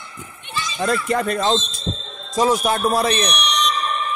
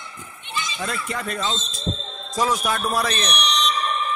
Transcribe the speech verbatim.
अरे क्या फेंका, आउट। चलो स्टार्ट तुम्हारा ही है।